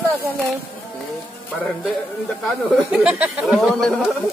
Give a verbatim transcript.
Para hindi, hindi ka ano. Oo,